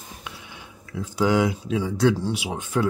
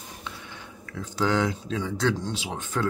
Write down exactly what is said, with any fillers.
if they're, you know, good and sort of fill